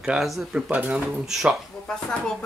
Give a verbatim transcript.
casa preparando um choque. Vou passar a roupa.